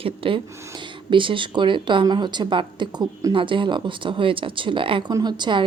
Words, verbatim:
ক্ষেত্রে বিশেষ করে। তো আমার হচ্ছে বাড়তে খুব নাজেহাল অবস্থা হয়ে যাচ্ছিল। এখন হচ্ছে আর